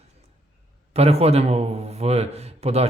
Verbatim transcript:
Переходимо в подачу